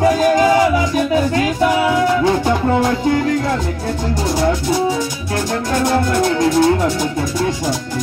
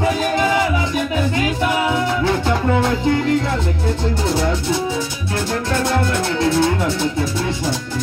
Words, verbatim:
se llegará la tiendecita. Yo te aproveché y dígale que estoy borracho, que venga la que mi vida, que te prisa.